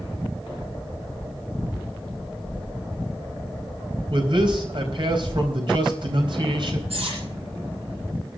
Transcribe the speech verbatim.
With this, I pass from the just denunciation